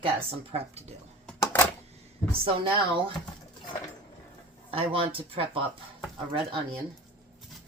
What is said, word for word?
got some prep to do. So now I want to prep up a red onion.